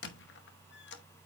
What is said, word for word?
(no speech)